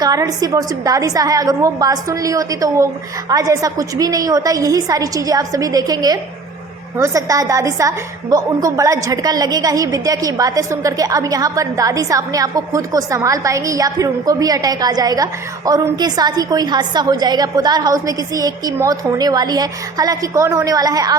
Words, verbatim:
कारण सिर्फ और सिर्फ दादी सा है। अगर वो बात सुन ली होती तो वो आज ऐसा कुछ भी नहीं होता। यही सारी चीज़ें आप सभी देखेंगे। हो सकता है दादी सा वो उनको बड़ा झटका लगेगा ही विद्या की बातें सुन करके। अब यहाँ पर दादी सा अपने आप को खुद को संभाल पाएंगी या फिर उनको भी अटैक आ जाएगा और उनके साथ ही कोई हादसा हो जाएगा। पोदार हाउस में किसी एक की मौत होने वाली है। हालांकि कौन होने वाला है आप